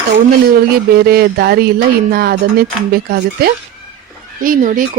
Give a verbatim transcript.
ಟೌನಲ್ಲಿ ಇರೋರಿಗೆ ಬೇರೆ ದಾರಿ ಇಲ್ಲ, ಇನ್ನು ಅದನ್ನೇ ತಿನ್ನಬೇಕಾಗುತ್ತೆ. ಈಗ ನೋಡಿ